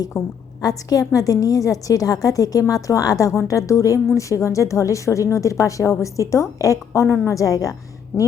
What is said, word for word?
আজকে আপনাদের নিয়ে যাচ্ছি ঢাকা থেকে মাত্র আধা ঘন্টা দূরে মুন্সিগঞ্জের ধলেশ্বরী নদীর পাশে অবস্থিত এক অনন্য জায়গা